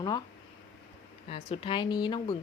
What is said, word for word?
เนาะอ่าสุดท้ายนี้น้องบึง